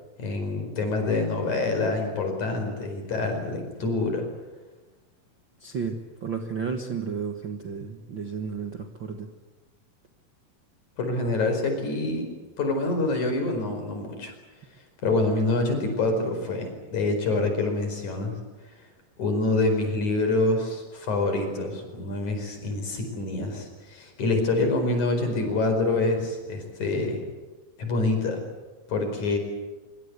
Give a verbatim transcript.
en temas de novelas importantes y tal, lectura. Sí, por lo general siempre veo gente leyendo en el transporte. Por lo general, si aquí, por lo menos donde yo vivo, no, no mucho. Pero bueno, mil novecientos ochenta y cuatro fue, de hecho, ahora que lo mencionas, uno de mis libros favoritos, una de mis insignias. Y la historia con mil novecientos ochenta y cuatro es, este, es bonita, porque